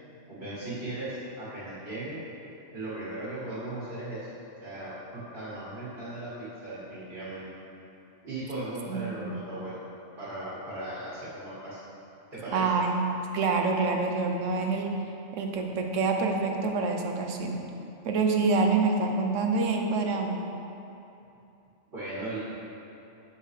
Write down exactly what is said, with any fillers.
Pues si quieres, apenas llegue, lo primero que podemos hacer es eso. O sea, armamos el plan de la pizza definitivamente. Y podemos usar el horno de tu abuela para, para hacerlo más fácil. ¿Te parece? Ah, claro, claro, el horno es el, el que pe- queda perfecto para esa ocasión. Pero sí, dale, me estás contando y ahí cuadramos. Bueno, listo.